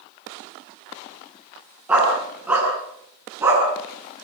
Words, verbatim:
(no speech)